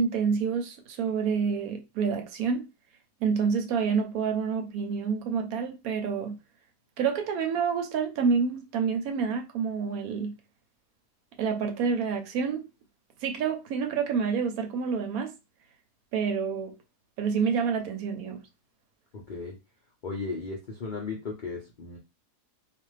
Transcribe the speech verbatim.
intensivos sobre redacción, entonces todavía no puedo dar una opinión como tal, pero creo que también me va a gustar, también, también se me da como el, la parte de redacción. Sí creo, sí no creo que me vaya a gustar como lo demás, pero, pero sí me llama la atención, digamos. Ok. Oye, y este es un ámbito que es